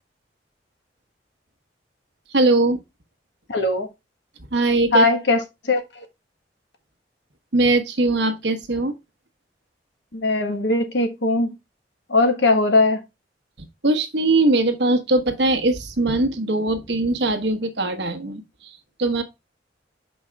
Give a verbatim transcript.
Hello. Hello. हाय, हाय, कैसे? कैसे हो? मैं अच्छी हूँ, आप कैसे हो? मैं भी ठीक हूँ। और क्या हो रहा है? कुछ नहीं, मेरे पास तो पता है इस मंथ दो तीन शादियों के कार्ड आए हुए हैं। तो मैं